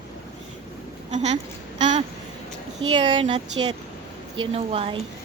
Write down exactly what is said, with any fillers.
Uh-huh. Ah, here, not yet. You know why?